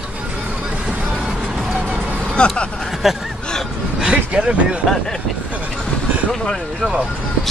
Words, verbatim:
Es que ahora me dio nada. No, no, mira, vamos.